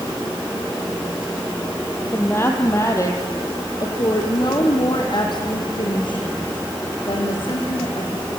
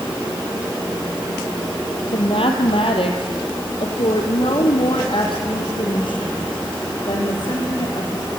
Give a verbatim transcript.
The mathematics afford no more absolute solution than the system of